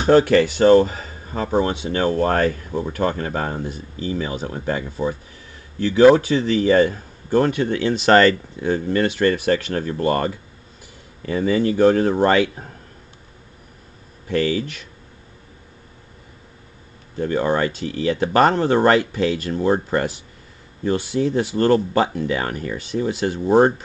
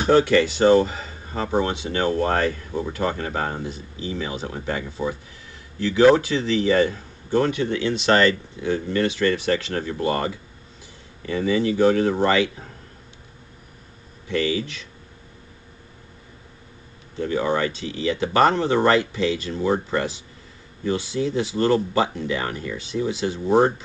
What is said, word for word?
Okay, so Hopper wants to know why, what we're talking about on these emails that went back and forth. You go to the uh, go into the inside administrative section of your blog, and then you go to the right page, W R I T E. At the bottom of the right page in WordPress, you'll see this little button down here. See what says WordPress